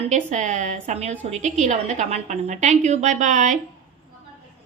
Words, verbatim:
Sunday சமையல் சொல்லிட்டு கீழே வந்து கமெண்ட் பண்ணுங்கள். தேங்க்யூ, பாய் பாய்.